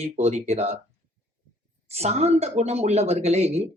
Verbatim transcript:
போதிக்கிறார். சாந்த குணம் உள்ளவர்களை